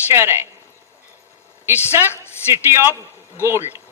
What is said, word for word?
शहर है। It's a city of gold.